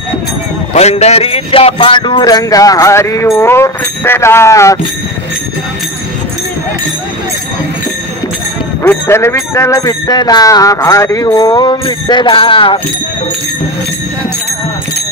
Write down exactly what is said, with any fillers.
पंढरीच्या पांडुरंगा हरी ओ विठ्ठला, विठ्ठल विठ्ठल विठ्ठला हरी ओ विठ्ठला.